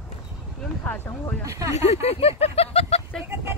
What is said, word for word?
跟他生活呀。